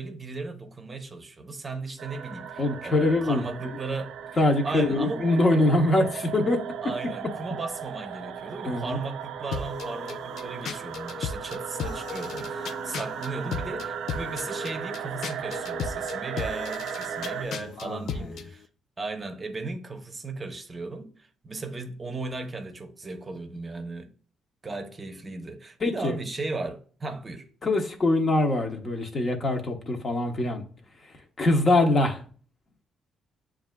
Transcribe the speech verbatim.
birilerine dokunmaya çalışıyordu. Sen de işte ne bileyim Oğlum körebe e, miyim? parmaklıklara Sadece aynen körebe. ama Bunda oynanan versiyonu. aynen kuma basmaman gerekiyordu. Hı Böyle hı. parmaklıklardan parmaklıklara geçiyordum. İşte çatısına çıkıyordum. Saklanıyordum. Bir de bebesi şey deyip kafasını karıştırıyordu. Sesime gel, sesime gel falan diyeyim. Aynen ebenin kafasını karıştırıyordum. Mesela biz onu oynarken de çok zevk alıyordum yani. Gayet keyifliydi. Bir de Peki abi şey var. Ha buyur. klasik oyunlar vardır böyle işte yakar toptur falan filan. Kızlarla